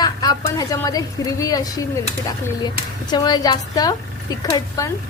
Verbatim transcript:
आपण ह्याच्यामध्ये हिरवी अशी मिरची टाकलेली आहे, त्याच्यामुळे जास्त तिखट पण